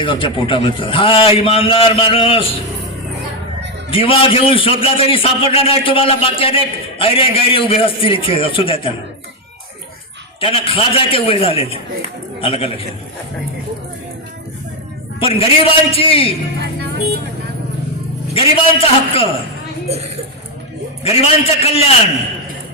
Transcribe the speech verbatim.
पोटामध्ये हा इमानदार माणूस दिवा घेऊन शोधला तरी सापडला नाही तुम्हाला. बाकीने ऐरे गैरे उभे असतील इथे, असू द्या त्यांना, त्यांना खाजाचे उभे झालेत. आलं का लक्षात? पण गरिबांची गरिबांचा हक्क, गरिबांचं कल्याण